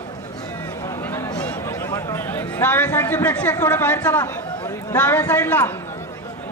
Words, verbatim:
डाव्या साईडचे प्रेक्षक थोडे बाहेर चला, डाव्या साईडला